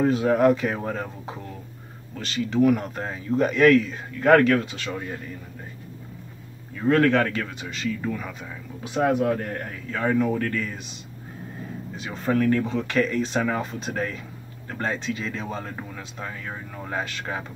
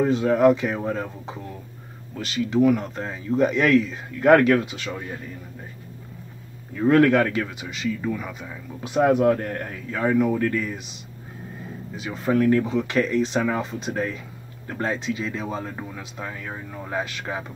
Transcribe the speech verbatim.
Shorty's like, okay, whatever, cool. But she doing her thing. You got, yeah, you, you got to give it to Shorty at the end of the day. You really got to give it to her. She doing her thing. But besides all that, hey, you already know what it is. It's your friendly neighborhood Cat eight signing out for today. The Black T J Deadweiler doing this thing. You already know, last scrap.